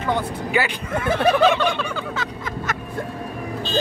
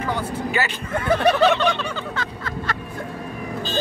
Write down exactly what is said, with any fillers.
lost. Get